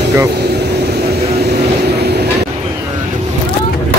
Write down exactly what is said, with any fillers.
Go.